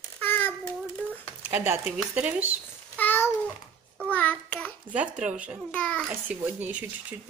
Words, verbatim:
А буду. Когда ты выздоровеешь? А завтра уже? Да. А сегодня еще чуть-чуть